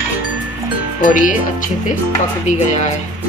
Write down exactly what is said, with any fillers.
और ये अच्छे से पक भी गया है।